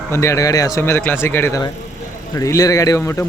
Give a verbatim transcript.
ಒಂದು ಎರಡು ಗಾಡಿ ಹಸು ಮೇಲೆ ಕ್ಲಾಸಿಕ್ ಗಾಡಿ ಇದ್ದಾವೆ ನೋಡಿ. ಇಲ್ಲಿರೋ ಗಾಡಿ ಬಂದ್ಬಿಟ್ಟು